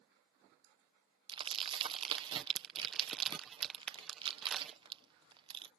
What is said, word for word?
(no speech)